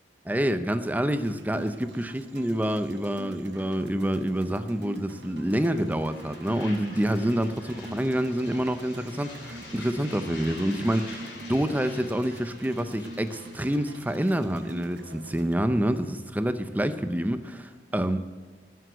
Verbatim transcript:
Ey, ganz ehrlich, es, ga, es gibt Geschichten über, über, über, über, über Sachen, wo das länger gedauert hat. Ne? Und die halt sind dann trotzdem drauf eingegangen, sind immer noch interessant, interessant dafür gewesen. Und ich meine, Dota ist jetzt auch nicht das Spiel, was sich extremst verändert hat in den letzten zehn Jahren. Ne? Das ist relativ gleich geblieben. Ähm,